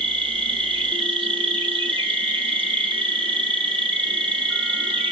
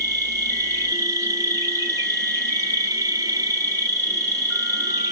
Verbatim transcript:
(no speech)